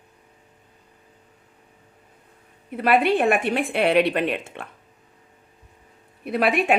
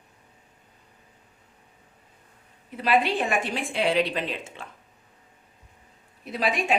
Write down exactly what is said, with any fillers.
இது மாதிரி எல்லாத்தையுமே ரெடி பண்ணி எடுத்துக்கலாம். இது மாதிரி